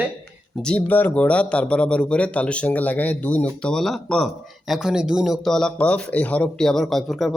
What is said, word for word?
জিহ্বার গোড়া তার বরাবর উপরে তালুর সঙ্গে লাগায় দুই নোক্তাওয়ালা কফ। এখন এই দুই নোক্তাওয়ালা কফ এই হরফটি আবার কয় প্রকার